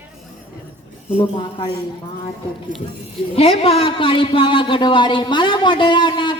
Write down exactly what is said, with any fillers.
બોલો મહાકાળી માતા કી જય. હે મહાકાળી પાવાગઢ વાળી મારા મોઢરાના